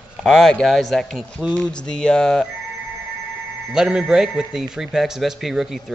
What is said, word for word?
Alright guys, that concludes the uh, Letterman break with the free packs of S P Rookie three.